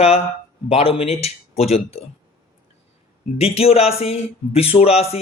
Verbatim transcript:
বারো মিনিট পর্যন্ত। দ্বিতীয় রাশি বৃষ রাশি।